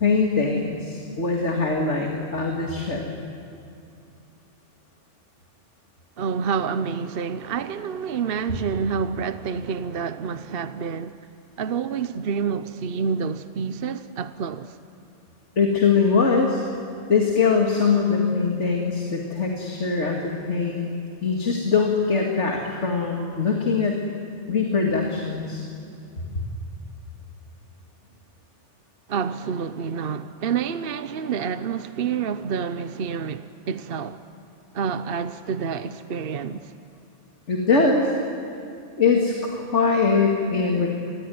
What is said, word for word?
Paintings was the highlight of this trip. Oh, how amazing. I can only imagine how breathtaking that must have been. I've always dreamed of seeing those pieces up close. It truly was. The scale of some of the paintings, the texture of the paint, you just don't get that from looking at reproductions. Absolutely not. And I imagine the atmosphere of the museum i- itself uh, adds to the experience. It does. It's quiet and